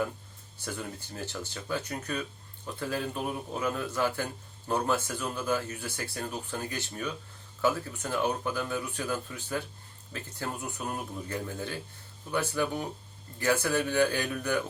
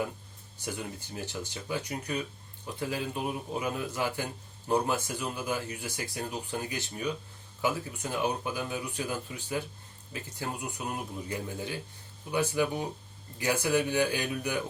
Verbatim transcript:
sezonu bitirmeye çalışacaklar. Çünkü otellerin doluluk oranı zaten normal sezonda da yüzde sekseni doksanı geçmiyor. Kaldı ki bu sene Avrupa'dan ve Rusya'dan turistler belki Temmuz'un sonunu bulur gelmeleri. Dolayısıyla bu gelseler bile Eylül'de